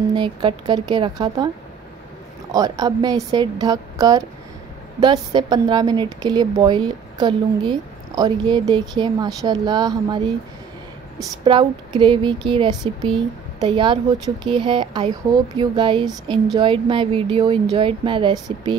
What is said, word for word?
हमने कट करके रखा था। और अब मैं इसे ढक कर दस से पंद्रह मिनट के लिए बॉईल कर लूँगी। और ये देखिए माशाल्लाह हमारी स्प्राउट ग्रेवी की रेसिपी तैयार हो चुकी है। I hope you guys enjoyed my video, enjoyed my recipe.